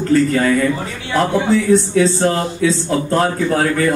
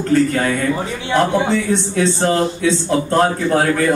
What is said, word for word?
लेके आए हैं। आप अपने इस इस इस अवतार के बारे में